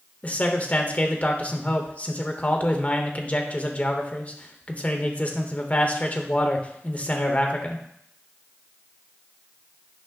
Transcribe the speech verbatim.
This circumstance gave the doctor some hope, since it recalled to his mind the conjectures of geographers concerning the existence of a vast stretch of water in the centre of Africa.